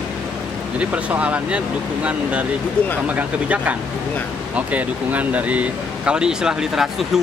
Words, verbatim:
Jadi persoalannya dukungan dari dukungan. pemegang kebijakan. Dukungan. Oke, dukungan dari kalau di istilah literatur